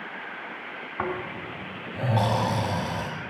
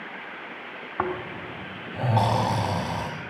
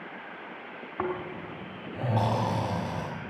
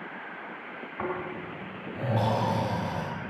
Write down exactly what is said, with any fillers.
(no speech)